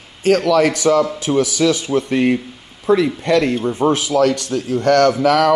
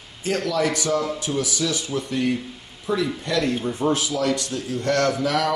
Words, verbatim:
it lights up to assist with the pretty petty reverse lights that you have now.